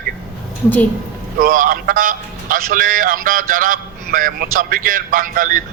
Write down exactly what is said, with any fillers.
জি, তো আমরা আসলে আমরা যারা মোজাম্বিকের বাঙালি